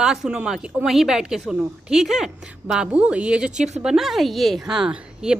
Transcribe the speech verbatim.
बात सुनो माँ की, वहीं बैठ के सुनो, ठीक है बाबू। ये जो चिप्स बना है ये, हाँ ये